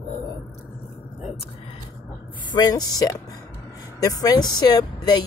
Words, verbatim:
friendship. The friendship that